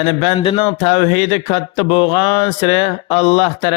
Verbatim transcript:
Yani bendinin tevhidi kattı boğan sıra Allah tarafından